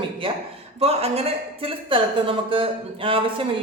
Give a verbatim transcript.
ശ്രമിക്കുക. അപ്പോൾ അങ്ങനെ ചില സ്ഥലത്ത് നമുക്ക് ആവശ്യമില്ല